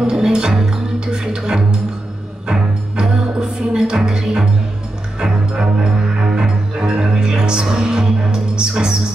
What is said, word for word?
De ma vie comme une touffle toi d'ombre, dors ou fume à ton gré. Sois muette, sois sombre.